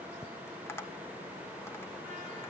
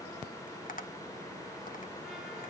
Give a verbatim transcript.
(no speech)